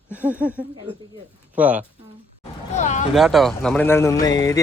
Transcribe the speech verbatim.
ഇതാട്ടോ നമ്മളിന്നലെ നിന്ന ഏരിയ